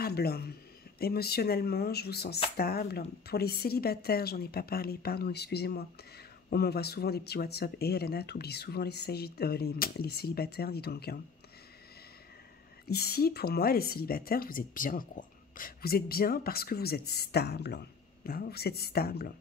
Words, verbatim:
Stable. Émotionnellement, je vous sens stable. Pour les célibataires, j'en ai pas parlé, pardon, excusez-moi. On m'envoie souvent des petits WhatsApp. Et Elena, t'oublies souvent les, euh, les, les célibataires, dis donc. Hein. Ici, pour moi, les célibataires, vous êtes bien, quoi. Vous êtes bien parce que vous êtes stable. Hein, vous êtes stable.